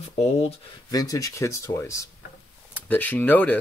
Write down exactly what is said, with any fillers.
old vintage kids' toys that she noticed